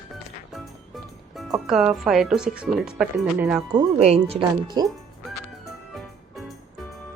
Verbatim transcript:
ఒక five to six minutes పట్టిందండి నాకు వేయించడానికి.